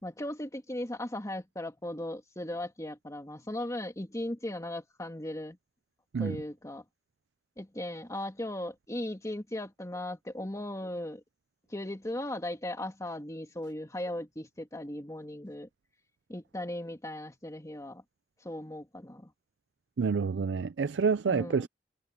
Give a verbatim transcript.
まあ、強制的にさ、朝早くから行動するわけやから、まあ、その分、一日が長く感じるとうんいうか、えっけん、ああ、今日いい一日やったなって思う休日は、だいたい朝にそういう早起きしてたり、モーニング行ったりみたいなしてる日は、そう思うかな。なるほどね。え、それはさ、うやっぱりん。